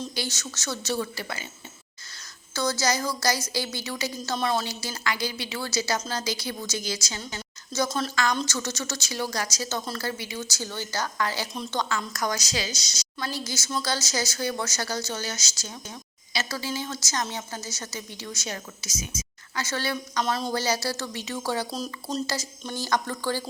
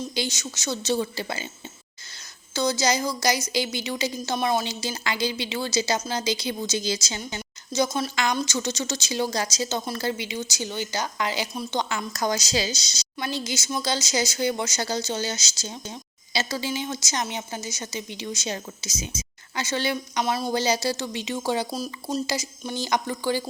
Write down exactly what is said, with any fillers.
এই সুখ সহ্য করতে পারে। তো যাই হোক গাইস, এই ভিডিওটা কিন্তু আমার অনেক দিন আগের ভিডিও, যেটা আপনারা দেখে বুঝে গিয়েছেন। যখন আম ছোট ছোট ছিল গাছে তখনকার ভিডিও ছিল এটা। আর এখন তো আম খাওয়া শেষ, মানে গ্রীষ্মকাল শেষ হয়ে বর্ষাকাল চলে আসছে। এতদিনে হচ্ছে আমি আপনাদের সাথে ভিডিও শেয়ার করতেছি। আসলে আমার মোবাইলে এত এত ভিডিও করা, কোন কোনটা মানে আপলোড করে